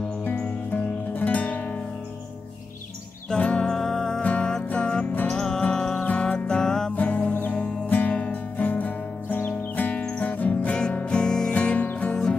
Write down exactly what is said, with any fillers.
(no speech)